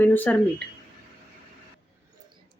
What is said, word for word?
चवीनुसार मीठ.